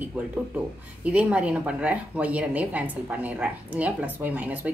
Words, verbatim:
equal to two. இதே மாதிரி என்ன பண்றேன் y இரண்டையும் கேன்சல் பண்ணிடுறேன் இல்லையா plus y minus y